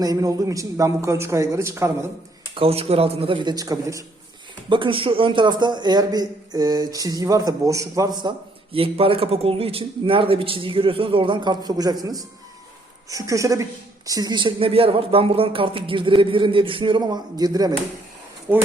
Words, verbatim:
Emin olduğum için ben bu kauçuk ayakları çıkarmadım. Kauçuklar altında da vida çıkabilir. Bakın şu ön tarafta eğer bir e, çizgi varsa, boşluk varsa, yekpare kapak olduğu için nerede bir çizgi görüyorsanız oradan kartı sokacaksınız. Şu köşede bir çizgi şeklinde bir yer var. Ben buradan kartı girdirebilirim diye düşünüyorum ama girdiremedim.